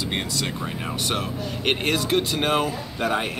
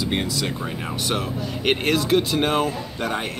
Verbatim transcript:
being sick right now. So it is good to know that I